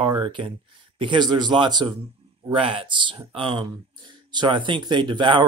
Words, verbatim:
park, and because there's lots of rats. Um, so I think they devour